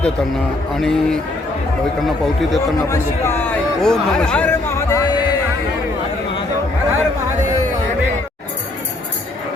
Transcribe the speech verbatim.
देताना आणि भाविकांना पावती देताना आपण ओम नमः शिवाय.